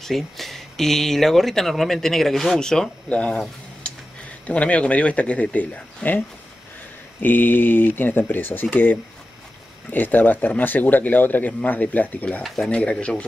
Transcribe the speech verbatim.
¿sí? Y la gorrita normalmente negra que yo uso, la... tengo un amigo que me dio esta que es de tela, ¿eh? Y tiene esta empresa, así que esta va a estar más segura que la otra, que es más de plástico, la, la negra que yo uso.